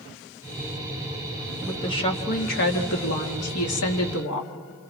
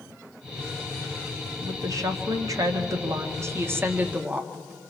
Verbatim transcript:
With the shuffling tread of the blind he ascended the walk.